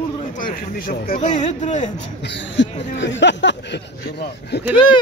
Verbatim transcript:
الله يخليك. بغا يهد راه يهد.